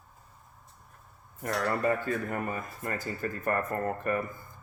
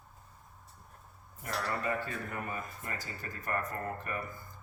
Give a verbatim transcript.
Alright, I'm back here behind my nineteen fifty-five Farmall Cub.